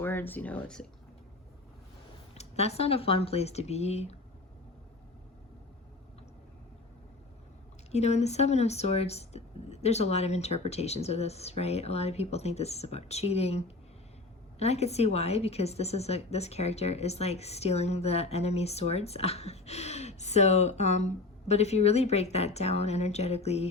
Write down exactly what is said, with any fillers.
Swords, you know, it's like, that's not a fun place to be. You know, in the Seven of Swords, there's a lot of interpretations of this, right? A lot of people think this is about cheating. And I could see why, because this is a, this character is like stealing the enemy's swords. So, um, but if you really break that down energetically,